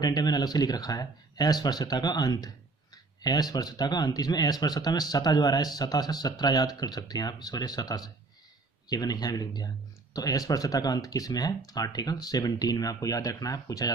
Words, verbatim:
है, मैंने अलग से लिख रखा है एस वर्षता का अंत, एस वर्षता का अंत। इसमें एस वर्षता में सता जो आ रहा है, सता से सत्रह याद कर सकते हैं आप, सॉरी सता से, ये मैंने यहाँ भी लिख दिया है। तो एस वर्षता का अंत किस में है, आर्टिकल सेवनटीन में, आपको याद रखना है, पूछा